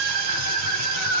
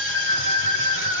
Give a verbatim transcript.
(no speech)